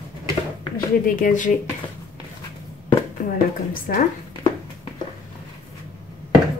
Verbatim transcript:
Je vais dégager, voilà, comme ça.